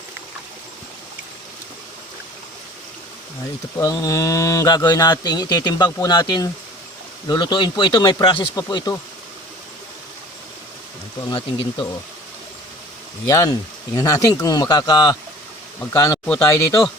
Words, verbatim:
Ay, ito po ang gagawin natin. Ititimbang po natin. Lulutuin po ito. May process pa po ito. Yan po ang ating ginto. Oh. Yan. Tingnan natin kung makaka magkano po tayo dito.